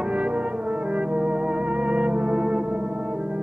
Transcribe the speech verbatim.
(no speech)